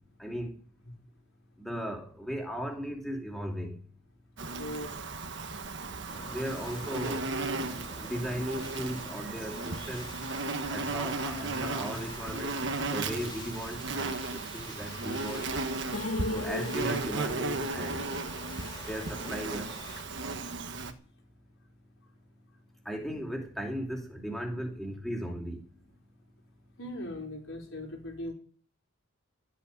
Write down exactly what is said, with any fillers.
I mean, the way our needs is evolving. So they are also designing things or their systems as per, as per our requirements, the way we want the things that we want. So as they are demanding and they are supplying us, I think with time this demand will increase only. Hmm, because everybody